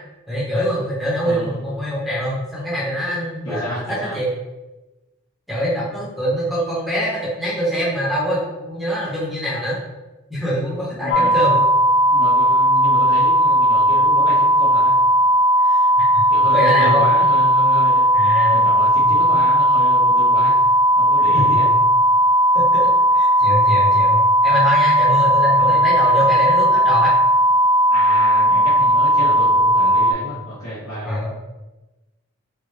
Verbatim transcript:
tự nhiên chửi luôn, chửi nó nguyên một, một nguyên một tràng luôn, xong cái hai tụi nó Chửi là sao, chửi thích nói sao? chuyện. Chửi đọc nó tụi nó con con bé nó chụp nhắn tôi xem mà đâu có nhớ nội dung như nào nữa, nhưng mà tôi cũng có tại chấn thương. nhưng mà nhưng mà tôi thấy người nhỏ kia nó cũng bó tay giống con thật á, kiểu hơi Vì thế vô nào tư không? quá, hơi hơi hơi À, tình cảm hoa chính chính hoa hơi vô tư quá, không có để ý gì hết. chịu chịu chịu. Em mà thôi nha, trời mưa tôi tranh thủ đi lấy đồ vô cái để nó ướt hết trò ấy. À nhắc mới nhớ, chết là tôi phải cũng phải đi lấy quá. Ok, bye bye. Ừ.